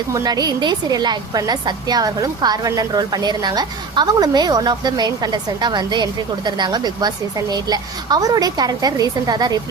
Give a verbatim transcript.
முன்னாடி இந்த சீரியல்ல ஆக்ட் பண்ண சத்யா அவர்களும் கார்வண்ணன் ரோல் பண்ணியிருந்தாங்க. அவங்களுமே ஒன் ஆஃப் த மெயின் கண்டஸ்டன்டா வந்து என்ட்ரி கொடுத்திருந்தாங்க பிக் பாஸ் சீசன் எயிட்ல. அவருடைய கேரக்டர் ரீசெண்டா தான்